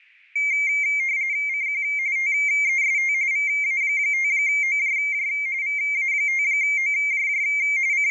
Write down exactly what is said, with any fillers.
(no speech)